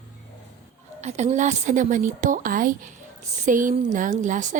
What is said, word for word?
At ang lasa naman nito ay same ng lasa